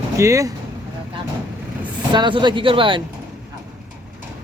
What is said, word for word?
কি চানাচুরটা কি করবেন?